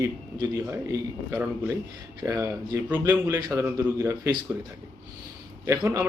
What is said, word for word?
যদি হয় এই কারণগুলোই যে প্রবলেমগুলোই সাধারণত রোগীরা ফেস করে থাকে। এখন আমরা